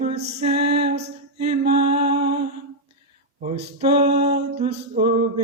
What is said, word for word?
os céus e mar, pois todos obedecerão